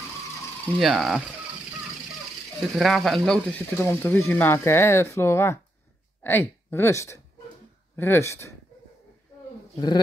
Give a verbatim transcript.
Ja. Zit Rava en Lotus zitten er om te ruzie maken, hè, Flora? Hé, hey, rust. Rust. Rust.